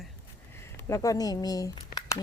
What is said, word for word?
แล้วก็นี่มี